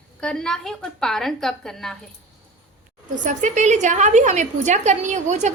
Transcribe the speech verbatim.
करना है और पारण कब करना है। तो सबसे पहले जहाँ भी हमें पूजा करनी है वो जगह